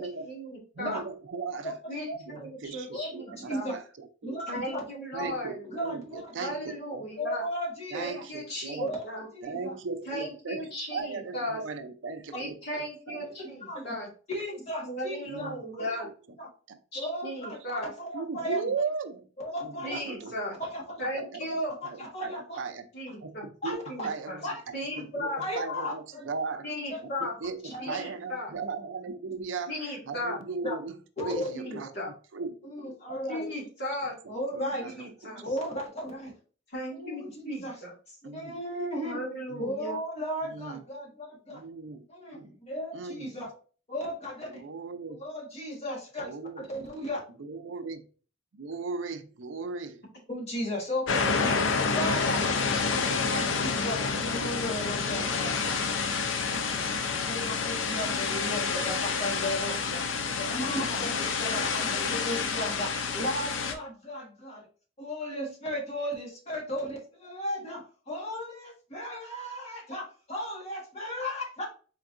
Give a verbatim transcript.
Lord God, uh, We thank you, Jesus. Thank you, thank you, Lord. thank you, thank you, thank you. Hallelujah. Oh, Thank Thank Jesus. you, you, Lord. Oh, Jesus. Thank Jesus. you for your Thank you, fresh fire this Jesus. morning. Thank you for We your fresh thank you, fire. Jesus. Jesus, Jesus, Hallelujah. Jesus. Oh God, fire, Jesus. fire, fire. Woo! Oh fire, fire, Jesus. fire, fire, Thank fire, you. fire, fire, fire. Jesus. Let the fire Jesus. us. Jesus. Fire in us, God. Let the Jesus. fire in us, Jesus. God. Hallelujah. Jesus. Hallelujah. We praise you, God. Jesus. We praise Mm, all right. Jesus. All right. Jesus. All right. All right. Thank you, Oh, Jesus. Jesus. you. Mhm. Hallelujah. Oh, Lord Mm, God, God, God, God. mm, Mm. Yeah, mm. Jesus. Oh, God. Let me. Glory, Oh, Jesus Christ. glory, Hallelujah. glory, glory, glory. Oh, Jesus. Okay. Father, Jesus, in your word, oh God. Rebokosianda, rimondo, rabakanda, rebosa. Ramamakadosa, rakanda, rebosianda. Lord God, God, God. Holy Spirit, Holy Spirit, Holy Spirit, Holy Spirit, Holy Spirit.